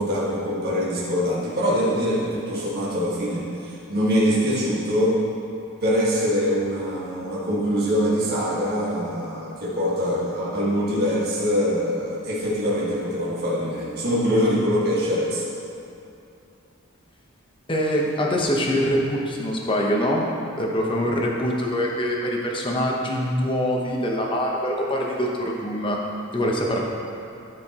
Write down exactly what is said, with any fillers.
con pareri discordanti, però devo dire che tutto sommato alla fine non mi è dispiaciuto per essere una, una conclusione di saga che porta al multiverse. Effettivamente potevano fare di meglio. Sono curioso di quello che esce adesso. E adesso esce il reboot, se non sbaglio, no? Dovrebbero fare un reboot per i personaggi nuovi della Marvel, o parli di Dottor Doom? Ti vuole sapere?